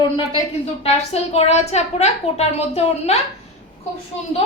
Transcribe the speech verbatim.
ওড়নাটাই কিন্তু টার্সেল করা আছে আপুরা, কোটার মধ্যে ওড়না, খুব সুন্দর।